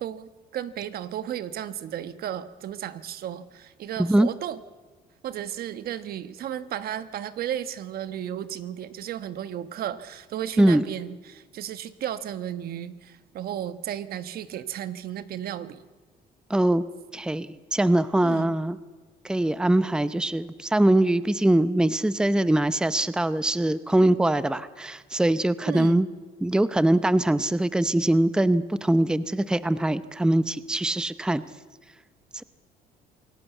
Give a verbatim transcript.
都跟北岛都会有这样子的一个怎么讲说一个嗯哼，活动，或者是一个旅，他们把它把它归类成了旅游景点，就是有很多游客都会去那嗯边，就是去钓三文鱼，然后再拿去给餐厅那边料理。，OK，这样的嗯，话可以安排，就是三文鱼，毕竟每次在这里马来西亚吃到的是空运过来的吧，所以就可能嗯，有可能当场吃会更新鲜、更不同一点，这个可以安排他们一起去试试看。